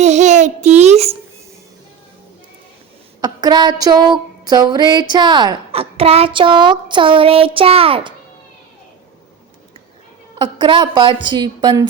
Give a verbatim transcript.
हे तीस. अकरा चौक चौवेचाळ. अकरा चौक चौवेचाळ. अकरा पाची पंचावन्न.